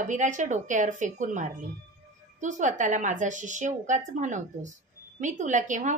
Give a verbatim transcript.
कबीराच्या डोक्यावर फेकून मारली. तू स्वतःला माझा शिष्य उगाच म्हणवतोस. मी तुला केव्हा